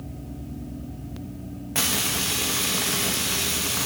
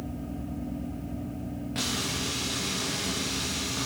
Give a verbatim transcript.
(no speech)